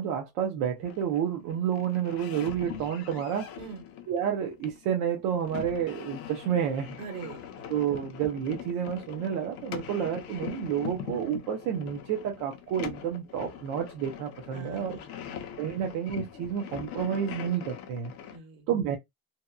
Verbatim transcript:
जो आस-पास बैठे थे वो उन लोगों ने मेरे को ज़रूर ये टॉन्ट मारा हुँ। कि यार इससे नए तो हमारे चश्मे हैं। अरे! तो जब ये चीज़ें मैं सुनने लगा तो मेरे को लगा कि नहीं लोगों को ऊपर से नीचे तक आपको एकदम टॉप नॉच देखना पसंद है और हाँ, कहीं न कहीं वो इस चीज़ में कॉम्प्रोमाइज़ नहीं करते हैं। जी। तो मैं